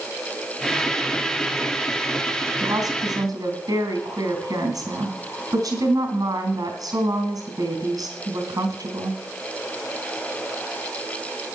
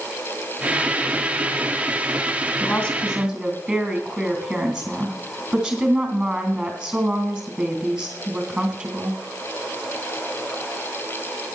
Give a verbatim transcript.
The house presented a very queer appearance now, but she did not mind that so long as the babies were comfortable.